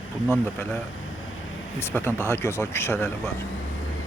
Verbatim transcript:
Bundan da belə nisbətən daha gözəl küçələri var.